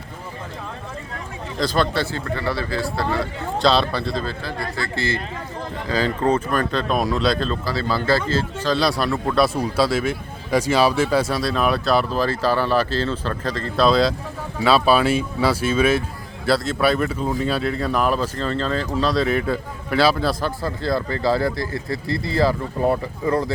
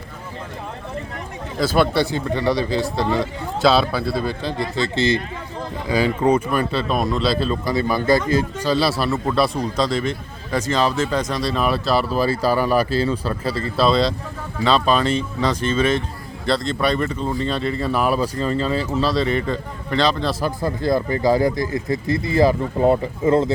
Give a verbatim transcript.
ਇਸ ਵਕਤ ਅਸੀਂ ਬਠਿੰਡਾ ਦੇ ਫੇਸ ਤਿੰਨ ਚਾਰ ਪੰਜ ਦੇ ਵਿੱਚ ਹਾਂ, ਜਿੱਥੇ ਕਿ ਇਨਕਰੋਚਮੈਂਟ ਹਟਾਉਣ ਨੂੰ ਲੈ ਕੇ ਲੋਕਾਂ ਦੀ ਮੰਗ ਹੈ ਕਿ ਇਹ ਪਹਿਲਾਂ ਸਾਨੂੰ ਪੁੱਡਾ ਸਹੂਲਤਾਂ ਦੇਵੇ। ਅਸੀਂ ਆਪਦੇ ਪੈਸਿਆਂ ਦੇ ਨਾਲ ਚਾਰ ਦੀਵਾਰੀ ਤਾਰਾਂ ਲਾ ਕੇ ਇਹਨੂੰ ਸੁਰੱਖਿਅਤ ਕੀਤਾ ਹੋਇਆ, ਨਾ ਪਾਣੀ ਨਾ ਸੀਵਰੇਜ, ਜਦ ਕਿ ਪ੍ਰਾਈਵੇਟ ਕਲੋਨੀਆਂ ਜਿਹੜੀਆਂ ਨਾਲ ਵਸੀਆਂ ਹੋਈਆਂ ਨੇ ਉਹਨਾਂ ਦੇ ਰੇਟ ਪੰਜਾਹ ਪੰਜਾਹ ਸੱਠ ਸੱਠ ਹਜ਼ਾਰ ਰੁਪਏ ਗਜ ਹੈ, ਅਤੇ ਇੱਥੇ ਤੀਹ ਤੀਹ ਹਜ਼ਾਰ ਨੂੰ ਪਲਾਟ ਰੁਲਦੇ